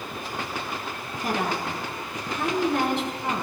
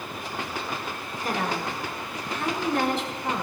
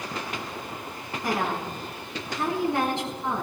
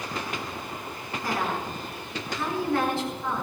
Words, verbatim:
Ta-da! How you manage to